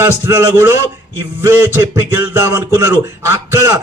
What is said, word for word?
రాష్ట్రాల్లో కూడా ఇవే చెప్పి గెలుద్దాం అనుకున్నారు. అక్కడ